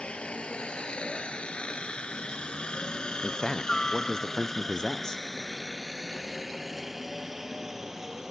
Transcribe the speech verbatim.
In fact, what does the Frenchman possess?